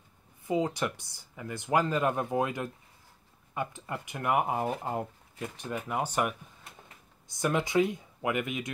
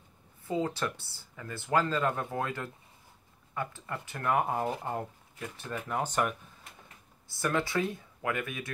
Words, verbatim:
four tips, and there's one that I've avoided up to, up to now. I'll, I'll get to that now. So symmetry, whatever you do